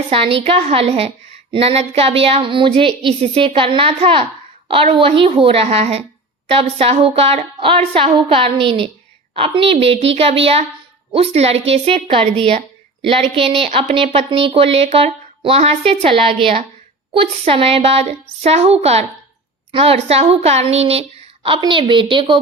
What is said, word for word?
परेशानी का हल है। ननद का ब्याह मुझे इससे करना था और वही हो रहा है। तब साहूकार और साहूकारनी ने अपनी बेटी का ब्याह उस लड़के से कर दिया। लड़के ने अपने पत्नी को लेकर वहां से चला गया। कुछ समय बाद साहूकार और साहूकारनी ने अपने बेटे को